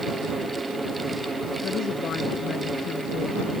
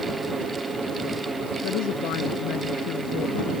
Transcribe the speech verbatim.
That is a bind to make it feel important.